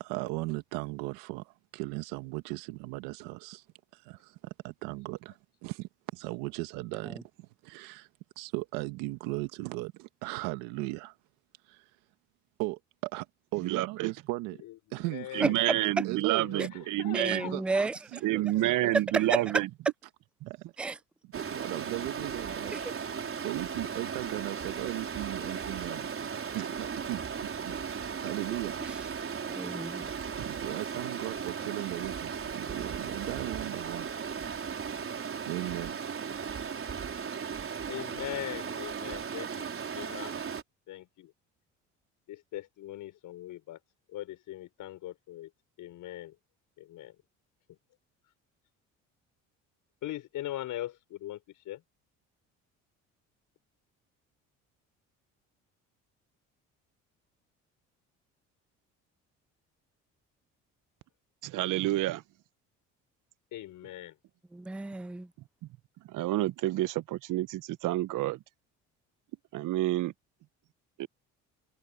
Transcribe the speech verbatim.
I want to thank God for killing some witches in my mother's house. Uh, I, I thank God. Some witches are dying. So I give glory to God. Hallelujah. Oh, uh, oh, you're not responding. Amen, beloved. Amen. Amen. Amen, beloved. One of the witches was like, for you to enter Ghana, she has already seen you entering Ghana. Hallelujah. So I thank God for killing the witches. They are dying one by one. Amen. Amen. Amen. Thank you. This testimony is some way, but what they say, we thank God for it. Amen. Amen. Please, anyone else would want to share? Hallelujah. Amen. Amen. I want to take this opportunity to thank God. I mean,